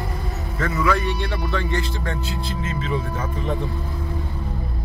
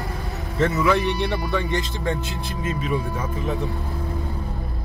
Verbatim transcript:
Ben Nuray yengeyle buradan geçtim. Ben Çin Çinliyim bir ol dedi. Hatırladım.